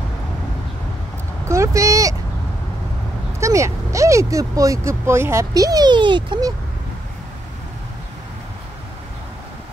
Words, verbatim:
Goofy, come here. Hey, good boy, good boy, Happy. Come here.